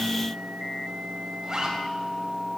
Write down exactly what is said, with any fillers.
(no speech)